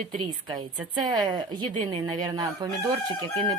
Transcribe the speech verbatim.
тріскається. Це єдиний, мабуть, помідорчик, який не